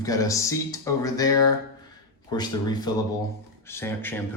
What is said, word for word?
We've got a seat over there. Of course, the refillable shampoo